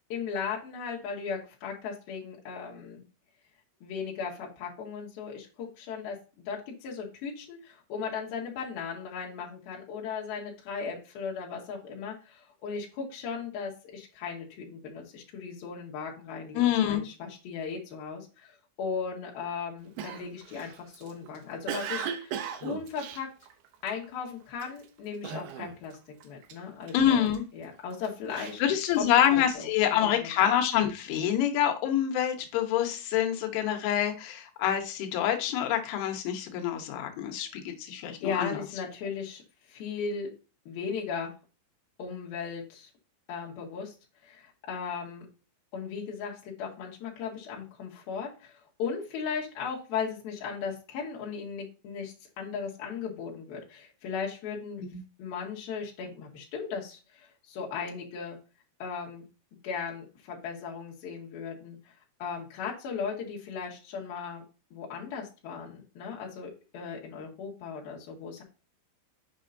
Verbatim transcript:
Im Laden halt, weil du ja gefragt hast wegen, ähm, weniger Verpackung und so. Ich gucke schon, dass dort gibt's ja so Tütchen, wo man dann seine Bananen reinmachen kann oder seine drei Äpfel oder was auch immer. Und ich gucke schon, dass ich keine Tüten benutze. Ich tue die so in den Wagenreiniger. Ich meine, Mhm. ich wasche die ja eh zu Hause. Und ähm, dann lege ich die einfach so in den Wagen. Also was ich unverpackt einkaufen kann, nehme ich auch kein Plastik mit. Ne? Also Mhm. ja, außer Fleisch Würdest du kommt sagen, halt dass die aus China. Amerikaner schon weniger umweltbewusst sind, so generell, als die Deutschen, oder kann man es nicht so genau sagen? Es spiegelt sich vielleicht nur Ja, die sind anders. natürlich viel weniger umweltbewusst. Ähm, bewusst. Ähm, und wie gesagt, es liegt auch manchmal, glaube ich, am Komfort und vielleicht auch, weil sie es nicht anders kennen und ihnen ni nichts anderes angeboten wird. Vielleicht würden f Mhm. manche, ich denke mal bestimmt, dass so einige, ähm, gern Verbesserungen sehen würden. Ähm, grad so Leute, die vielleicht schon mal woanders waren, ne? Also, äh, in Europa oder so, wo es